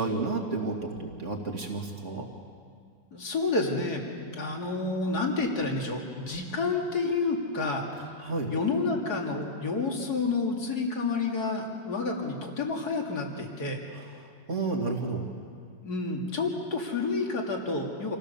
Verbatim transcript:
うよなって思ったことってあったりしますか？そうですね。あの、なんて言ったらいいんでしょう。時間っていうか、はい。世の中の様相の移り変わりが我が国とても早くなっていて、ああ、なるほど。うん、ちょっと古い方と、要は